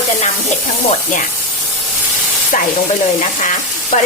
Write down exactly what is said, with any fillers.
จะนำเห็ดทั้งหมดเนี่ยใส่ลงไปเลยนะคะ